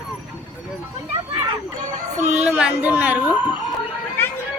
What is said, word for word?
Full మంది ఉన్నారు.